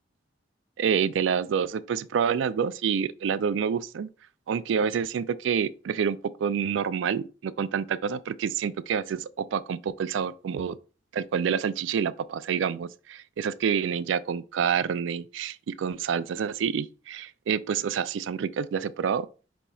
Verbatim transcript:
Eh, de las dos, pues he probado las dos y las dos me gustan, aunque a veces siento que prefiero un poco normal, no con tanta cosa, porque siento que a veces opaca un poco el sabor, como tal cual de la salchicha y la papa, o sea, digamos, esas que vienen ya con carne y con salsas así, eh, pues, o sea, sí son ricas, las he probado,